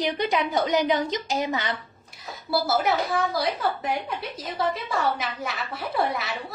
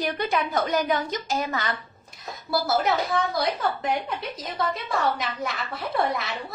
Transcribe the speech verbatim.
Yêu cứ tranh thủ lên đơn giúp em ạ. À. Một mẫu đồng hoa mới ngọc bến mà Tuyết chỉ yêu coi cái màu nè, lạ quá trời lạ đúng không?